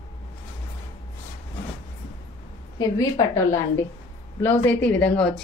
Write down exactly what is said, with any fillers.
Heavy patola అండి. Blouse అయితే ఈ విధంగా వచ్చింది.